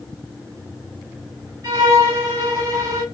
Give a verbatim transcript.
(no speech)